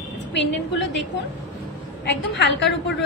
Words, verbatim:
pendant গুলো দেখুন একদম হালকার উপর